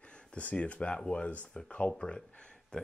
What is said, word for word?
to see if that was the culprit